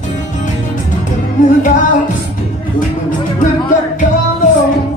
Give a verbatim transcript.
Without